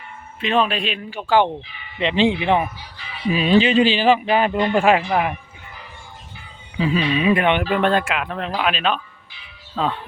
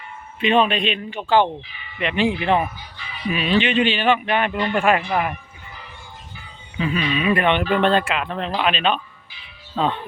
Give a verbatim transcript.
พี่น้องได้เห็นเก่าๆแบบนี้พี่น้องอืมยืนอยู่นี่นะน้องได้ไปลงไปถ่ายข้างได้อืมพี่น้องเป็นบรรยากาศนะพี่น้องอันนี้เนาะอ๋อ